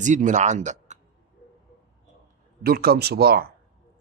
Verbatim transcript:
زيد من عندك. دول كام صباع؟